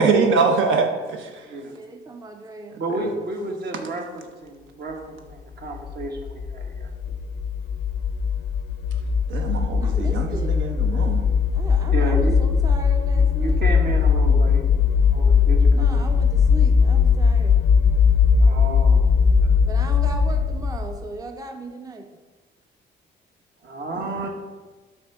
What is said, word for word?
You know. It's talking about Dre. But we we was just referencing referencing the conversation we had yesterday. Damn, I'm always the youngest nigga in the room. I, yeah, I was so tired last night. You came in a little late. Or did you come No, in? I went to sleep. I was tired. Oh. But I don't got work tomorrow, so y'all got me tonight. Uh,